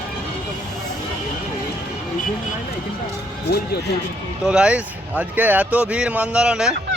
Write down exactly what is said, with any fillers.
তো গাইস আজকে এত ভিড় মান্দারনে